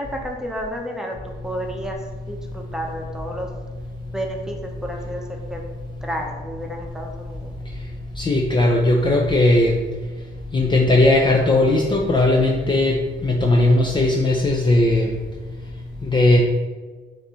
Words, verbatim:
esta cantidad de dinero tú podrías disfrutar de todos los beneficios, por así decir, que trae vivir en Estados Unidos. Sí, claro, yo creo que intentaría dejar todo listo. Probablemente me tomaría unos seis meses de, de